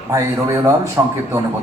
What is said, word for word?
ভাই রবিউল সংক্ষিপ্ত অনুমোদন।